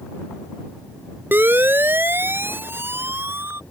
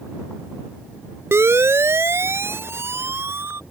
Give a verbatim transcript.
(no speech)